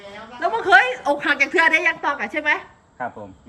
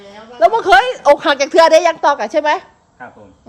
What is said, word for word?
แล้วบ่เคยอกหักจากเทื่อได้ยังต่อกันใช่ไหมครับผม